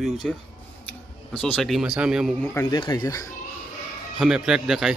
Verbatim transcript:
view છે સોસાયટીમાં સામે અમુક મકાન દેખાય છે, અમે ફ્લેટ દેખાય